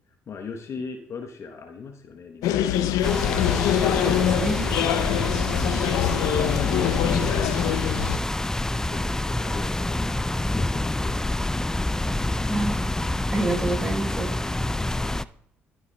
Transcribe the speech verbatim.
まあ、良し悪しはありますよね。日本ありがとうございます。